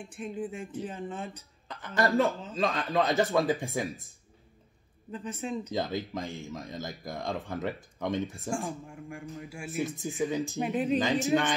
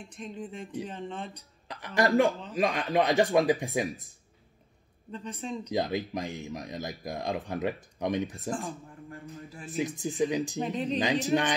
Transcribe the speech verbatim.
I tell you that yeah. you are not. Uh, no, no, no. I just want the percent. The percent? Yeah, rate my, my like uh, out of one hundred. How many percent? Oh, my, my, my darling. sixty, seventy, ninety-nine.